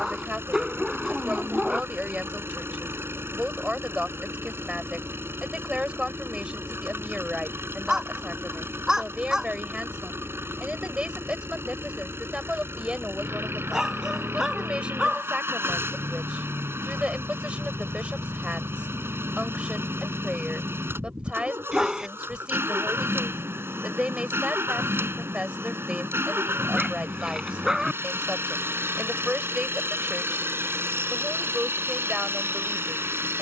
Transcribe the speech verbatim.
The Catholic, as well as all the Oriental churches, both Orthodox and Schismatic, it declares confirmation to be a mere rite and not a sacrament, so they are very hands-on. And in the days of its magnificence, the Temple of Pieno was one of the kinds. Confirmation is a sacrament in which, through the imposition of the bishop's hands, unction, and prayer, baptized persons receive the Holy Ghost, that they may steadfastly profess their faith and lead upright lives. Main subject. In the first days of the Church, the Holy Ghost came down on believers,